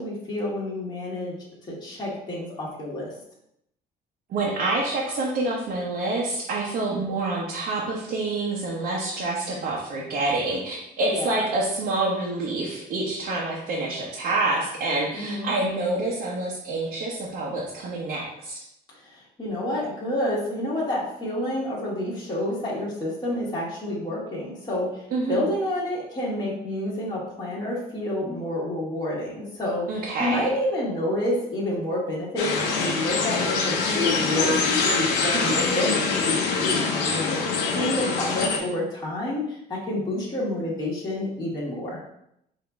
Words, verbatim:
We feel when you manage to check things off your list? When I check something off my list, I feel more on top of things and less stressed about forgetting. It's Yeah. like a small relief each time I finish a task, and Mhm. I notice I'm less anxious about what's coming next. You know what? Good. So, you know what? That feeling of relief shows that your system is actually working. So, hmm building on it can make using a planner feel more rewarding. So, you might Okay. even notice even more benefits if you look at it from two real views. Like, one benefit is seeing the progress over time that can boost your motivation even more.